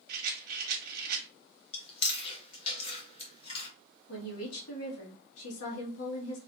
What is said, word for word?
When he reached the river, she saw him pull in his